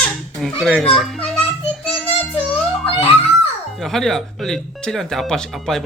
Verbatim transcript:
응 그래 그래. 야 하리야 빨리 최리한테 아빠 아빠 해봐.